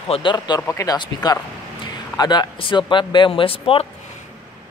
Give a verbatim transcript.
Holder door pocket dengan speaker. Ada silver B M W Sport